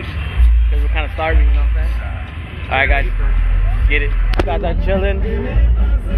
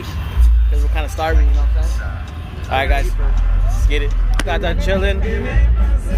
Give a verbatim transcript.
because we're kind of starving, you know what I'm saying? All right, guys, let's get it. Guys are chilling.